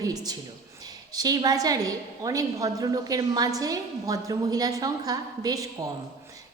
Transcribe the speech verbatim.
ভিড় ছিল। সেই বাজারে অনেক ভদ্রলোকের মাঝে ভদ্রমহিলার সংখ্যা বেশ কম।